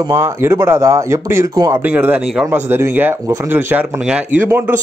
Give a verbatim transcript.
எடுபடாதா எப்படி இருக்கும் அப்படிங்கறத நீங்க கமெண்ட் பாக்ஸ்ல தெரிவிங்க. உங்க ஃப்ரெண்ட்ஸ்களுக்கு ஷேர் பண்ணுங்க. இது போன்ற